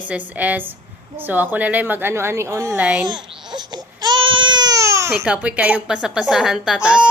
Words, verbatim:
S S S. So, ako na lang mag-ano-ani online. Ikaw po'y kayong pasapasahan ta. Taas